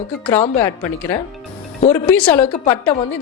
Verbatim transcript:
கிராம்பு ஆட் பண்ணிக்கிறேன். ஒரு பீஸ் அளவுக்கு பட்டை வந்து